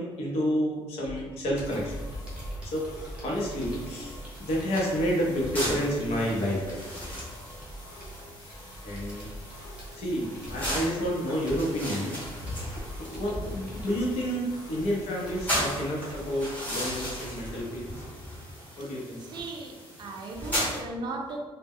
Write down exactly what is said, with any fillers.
into some self connection. So honestly, that has made a big difference in my life. And see, I, I just want to know your opinion. What do you think Indian families talk enough about long-lasting mental peace? What do you think? See, I would uh, not